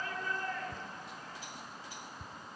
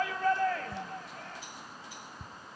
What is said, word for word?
(no speech)